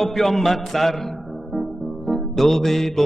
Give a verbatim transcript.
proprio ammazzar. Dove